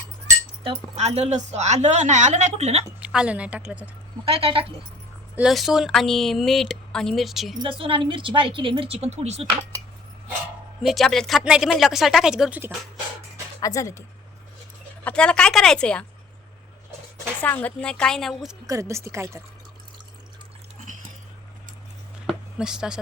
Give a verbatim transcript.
तर आलं लस आलं नाही आलं नाही कुठलं ना आलं नाही टाकलं तर मग काय काय टाकले लसूण आणि मीठ आणि मिरची लसूण आणि मिरची बारीक केली मिरची पण थोडीच होती मिरची आपल्याला खात नाही ते म्हणलं कशाला टाकायची गरज होती का आज झालं ते आपल्याला काय करायचं या काही सांगत नाही काय नाही उगाच करत बसते काय तर मस्त असं